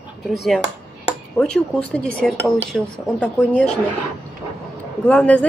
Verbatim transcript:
Друзья, очень вкусный десерт получился. Он такой нежный. Главное, знаете,